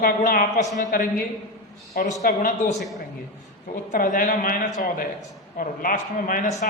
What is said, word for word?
का गुणा आपस में करेंगे और उसका गुणा दो से करेंगे तो उत्तर आ जाएगा माइनस चौदह एक्स और लास्ट में माइनस